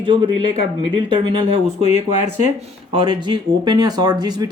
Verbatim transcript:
जो रिले का middle terminal है उसको एक वायर से और जिस ओपन या शॉर्ट जिस भी